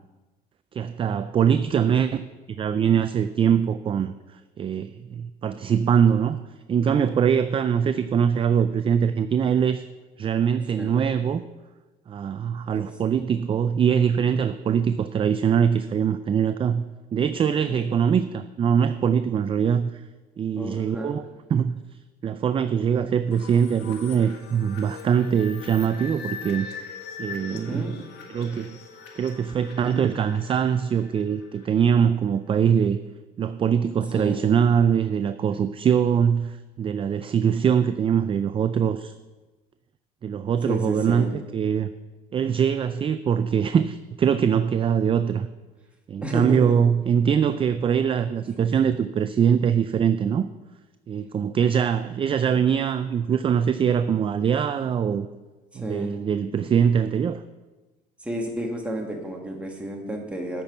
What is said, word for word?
que hasta políticamente ya viene hace tiempo con, eh, participando, ¿no? En cambio, por ahí acá, no sé si conoces algo del presidente de Argentina, él es realmente Sí. nuevo a, a los políticos y es diferente a los políticos tradicionales que sabíamos tener acá. De hecho, él es economista, no, no es político en realidad, y Oh, claro. llegó, la forma en que llega a ser presidente de Argentina es bastante llamativo porque eh, Ujú. creo que, creo que fue tanto el cansancio que, que teníamos como país de los políticos Sí. tradicionales, de la corrupción, de la desilusión que teníamos de los otros de los otros Sí, sí, gobernantes, sí. que él llega así porque creo que no quedaba de otra. En cambio, entiendo que por ahí la, la situación de tu presidenta es diferente, ¿no? Eh, como que ella, ella ya venía, incluso no sé si era como aliada o Sí. de- del presidente anterior. Sí, sí, justamente como que el presidente anterior